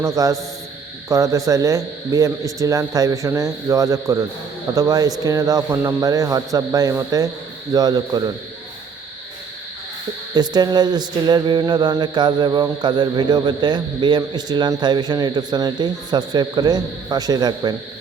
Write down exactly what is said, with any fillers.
কোনো কাজ করাতে চাইলে বিএম স্টিল অ্যান্ড থাইভেশনে যোগাযোগ করুন অথবা স্ক্রিনে দেওয়া ফোন নম্বরে হোয়াটসঅ্যাপ বা ইমোতে যোগাযোগ করুন। স্টেনলেস স্টিলের বিভিন্ন ধরনের কাজ এবং কাজের ভিডিও পেতে বিএম স্টিল অ্যান্ড থাইভেশন ইউটিউব চ্যানেলটি সাবস্ক্রাইব করে পাশেই থাকবেন।